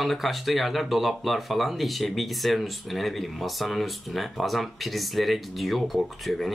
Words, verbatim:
anda kaçtığı yerler dolaplar falan değil, şey bilgisayarın üstüne, ne bileyim masanın üstüne. Bazen prizlere gidiyor, korkutuyor beni.